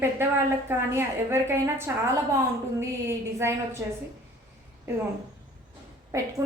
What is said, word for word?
పెద్దవాళ్ళకి కానీ ఎవరికైనా చాలా బాగుంటుంది ఈ డిజైన్ వచ్చేసి. ఇదిగోండి పెట్టుకు